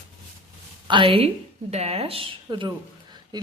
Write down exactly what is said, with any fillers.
I dash ru.